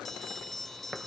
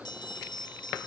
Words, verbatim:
(no speech)